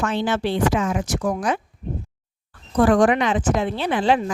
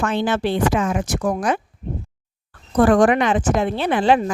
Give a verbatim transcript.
ஃபைனாக பேஸ்ட்டாக அரைச்சிக்கோங்க. குறை குறைன்னு அரைச்சிடாதீங்க, நல்லா